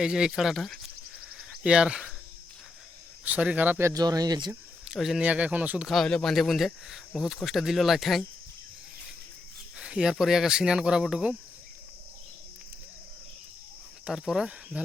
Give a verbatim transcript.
এই যে এই কাড়াটা ইয়ার শরীর খারাপ, ইয়ার জ্বর হয়ে গেছে, ওই জন্য ইয়াকে এখন ওষুধ খাওয়া হলো বাঁধে বুঁধে, বহুত কষ্ট দিল লাইঠাই। ইয়ার পরে ইয়াকে স্নান করাবোটুকু, তারপরে